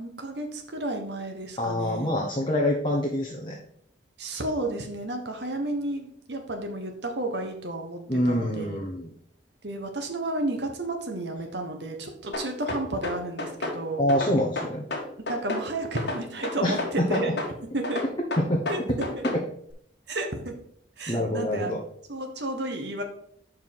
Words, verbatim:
さんかげつくらい前ですかああ、ね。まあ、そんくらいが一般的ですよね。そうですね。なんか早めにやっぱでも言った方がいいとは思っうーてたので、ん。で、私の場合にがつ末に辞めたので、ちょっと中途半端ではあるんですけど、ああ、そうなんですね。なんかもう早く辞めたいと思ってて。なるほど、なんで、あの、なるほど。ちょう、ちょうどいい言い訳